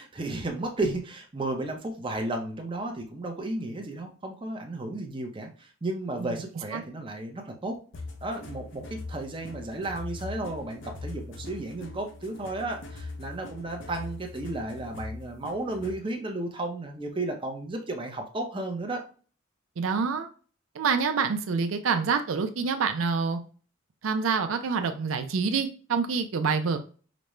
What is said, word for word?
Thì mất đi mười mười lăm phút vài lần trong đó thì cũng đâu có ý nghĩa gì đâu, không có ảnh hưởng gì nhiều cả. Nhưng mà về Ừm, sức chính khỏe xác. thì nó lại rất là tốt. Đó, một một cái thời gian mà giải lao như thế thôi mà bạn tập thể dục một xíu, giãn gân cốt thứ thôi á, là nó cũng đã tăng cái tỷ lệ là bạn, à, máu nó lưu huyết nó lưu thông nè, nhiều khi là còn giúp cho bạn học tốt hơn nữa đó. Thì đó, nhưng mà nhá, bạn xử lý cái cảm giác, kiểu, đôi khi nhá, bạn, ờ, tham gia vào các cái hoạt động giải trí đi, trong khi, kiểu, bài vở